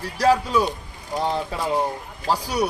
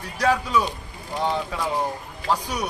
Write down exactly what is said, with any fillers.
విద్యార్థులు అక్కడ బస్సు